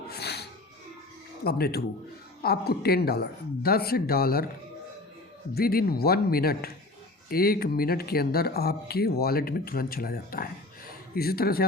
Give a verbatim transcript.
अपने थ्रू। आपको ten dollar दस dollar with in one minute, एक मिनट के अंदर आपके वॉलेट में तुरंत चला जाता है। इसी तरह से